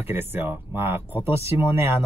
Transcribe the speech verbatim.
わけですよ。まあ今年もね、あの